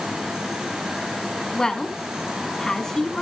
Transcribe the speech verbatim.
Well, has he